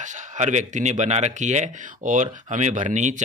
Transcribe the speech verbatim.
हर व्यक्ति ने बना रखी है और हमें भरनी चाहिए।